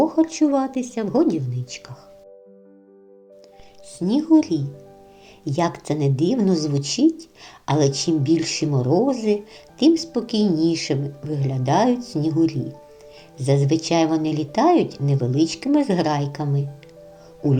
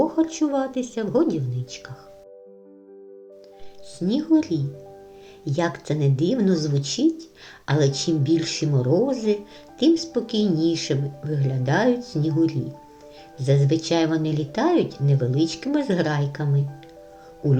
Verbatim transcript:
харчуватися в годівничках. Снігурі. Як це не дивно звучить, але чим більші морози, тим спокійнішими виглядають снігурі. Зазвичай вони літають невеличкими зграйками. У